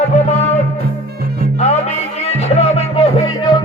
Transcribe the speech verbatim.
আমি গিয়েছিলাম গভীর